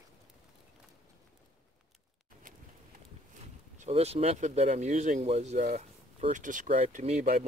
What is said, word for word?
So this method that I'm using was uh, first described to me by